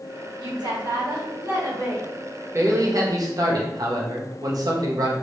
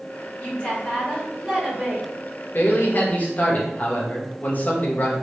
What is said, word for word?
You dead, father? Let her be. Barely had he started, however, when something brought